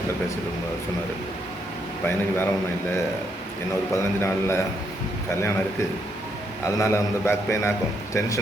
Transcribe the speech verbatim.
இல்லை பேசிட்டு சொன்னார், பையனுக்கு வேறு ஒன்றும் இல்லை, இன்னும் ஒரு பதினஞ்சு நாளில் கல்யாணம் இருக்குது, அதனால் அந்த பேக் பெயின் ஆகும், டென்ஷன்